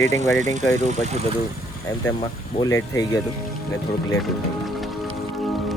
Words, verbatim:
Editing વેડિટિંગ કર્યું પછી બધું એમ તેમમાં બહુ લેટ થઈ ગયું હતું એટલે થોડુંક લેટ થઈ ગયું.